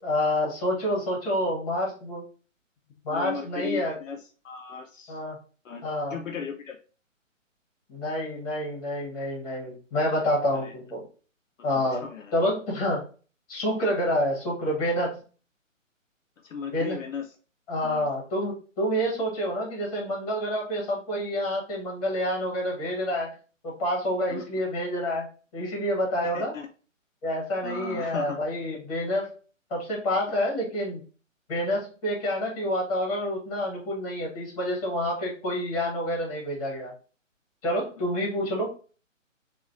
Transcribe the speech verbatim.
आ, सोचो सोचो। Mars. Mars नहीं है। वीनस, मार्स, हाँ। हाँ। Jupiter Jupiter. नहीं नहीं नहीं नहीं नहीं, मैं बताता हूँ अरे तुमको। हाँ। बताओ यार। चलो। शुक्र ग्रह है, शुक्र, वेनस। अच्छा, मरकरी, वेन वेनस, मार्स। हाँ, तुम तुम ये सोचे हो ना कि जैसे मंगल ग्रह पे सबको यहाँ से मंगलयान वगैरह भेज रहा है, तो पास होगा इसलिए भेज रहा है, तो इसीलिए बताए हो ना। ऐसा नहीं है हाँ। भाई, वेनस सबसे पास है, लेकिन वेनस पे क्या है ना कि वातावरण उतना अनुकूल नहीं है, तो इस वजह से वहां पे कोई यान वगैरह नहीं भेजा गया। चलो तुम ही पूछ लो।